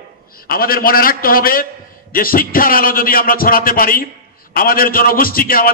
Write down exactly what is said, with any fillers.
আমাদের মনে রাখতে হবে যে শিক্ষার আলো যদি আমরা ছড়াতে পারি, আমাদের জনগোষ্ঠীকে